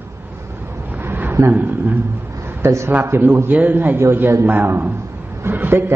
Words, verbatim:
nè từ slap chùm nuôi dơ hay vô dơ màu tích